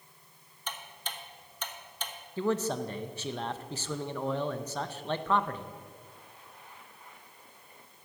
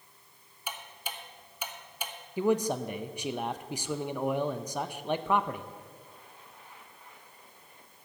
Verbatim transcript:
He would someday, she laughed, be swimming in oil and such, like property.